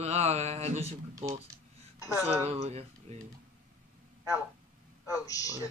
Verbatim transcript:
Raar, hij doet hem kapot. Sorry, we hebben even. Help. Oh shit.